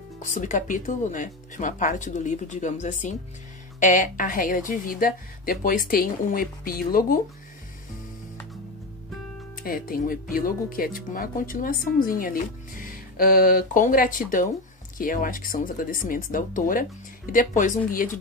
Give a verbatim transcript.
subcapítulo, né, uma parte do livro, digamos assim, é a regra de vida. Depois tem um epílogo. É, tem um epílogo que é tipo uma continuaçãozinha ali. Uh, com gratidão, que eu acho que são os agradecimentos da autora. E depois um guia de